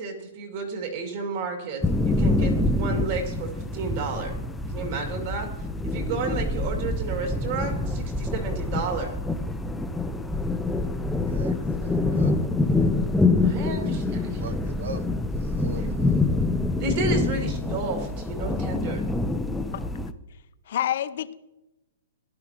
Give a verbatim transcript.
If you go to the Asian market, you can get one legs for fifteen dollars. Can you imagine that? If you go and like you order it in a restaurant, sixty, seventy dollars. They said it's really soft, you know, tender. Hey, big